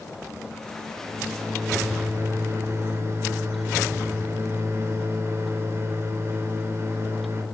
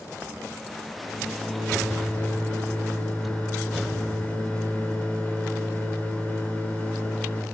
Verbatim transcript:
(no speech)